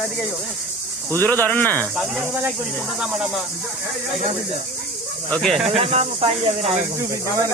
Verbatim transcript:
হুজুরও ধরেন না ওকে